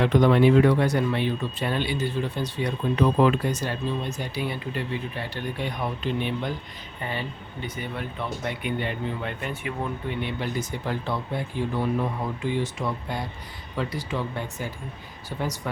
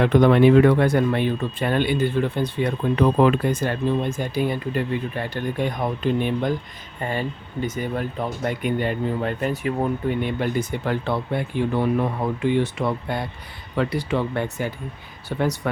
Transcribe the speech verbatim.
Back to the many video guys and my YouTube channel. In this video friends, we are going to talk about guys Redmi mobile setting, and today video title is guys how to enable and disable talkback in Redmi mobile. Friends, you want to enable disable talkback, you don't know how to use talkback, what is talkback setting. So friends,